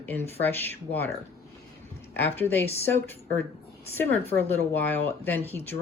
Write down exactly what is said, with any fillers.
in fresh water. After they soaked or simmered for a little while, then he